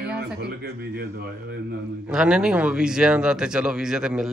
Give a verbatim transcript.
ਹਾਂ ਨਹੀਂ ਨਹੀਂ ਵੀਜ਼ਿਆਂ ਦਾ ਤੇ ਚਲੋ ਵੀਜ਼ੇ ਤੇ ਮਿਲ